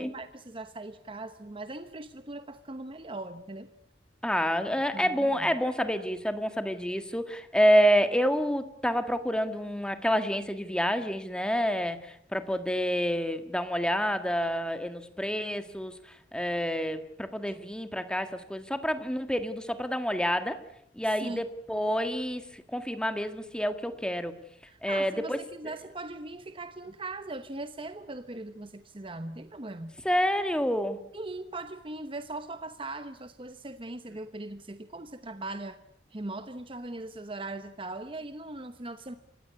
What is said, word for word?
vai precisar sair de casa, mas a infraestrutura está ficando melhor, entendeu? Ah, é é bom, é bom saber disso, é bom saber disso. É, eu tava procurando um- aquela agência de viagens, né, para poder dar uma olhada eh, nos preços, para poder vir para cá, essas coisas, só para num período só para dar uma olhada e aí Sim. depois confirmar mesmo se é o que eu quero. Ah, É, se você depois, quiser, você pode vir e ficar aqui em casa. Eu te recebo pelo período que você precisar, não tem problema. sério? Sim, pode vir, ver só sua passagem, suas coisas, você vem, você vê o período que você fica. Como você trabalha remoto, a gente organiza seus horários e tal. E aí, no, no final de semana,